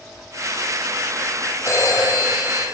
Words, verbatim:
(no speech)